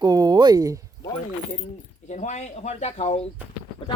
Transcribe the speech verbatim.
โก้ยบ่นี่เห็นเห็นห้อยห้อยจักเขา